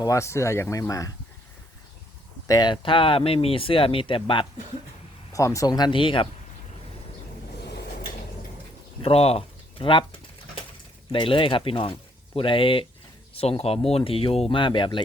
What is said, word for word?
ราะว่าเสื้อยังไม่มาแต่ถ้าไม่มีเสื้อมีแต่บัตรพร้อมส่งทันทีครับรอรับได้เลยครับพี่น้องผู้ใดส่งข้อมูลที่อยู่มาแบบละ